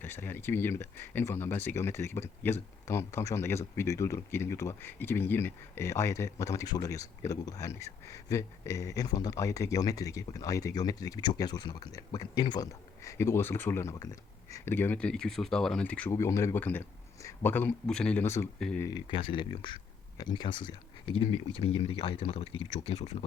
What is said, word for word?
Arkadaşlar yani iki bin yirmide en ufakından ben size geometrideki bakın yazın, tamam mı? Tam şu anda yazın, videoyu durdurup gidin YouTube'a iki bin yirmi e, A Y T matematik soruları yazın ya da Google'a, her neyse. Ve e, en ufakından A Y T geometrideki bakın A Y T geometrideki bir çokgen sorusuna bakın derim. Bakın en ufakından. Ya da olasılık sorularına bakın derim. Ya da geometride iki üç sorusu daha var, analitik şu bu, bir onlara bir bakın derim. Bakalım bu seneyle nasıl e, kıyas edilebiliyormuş. Ya imkansız ya. Ya gidin bir iki bin yirmideki A Y T matematikteki bir çokgen sorusuna bakın.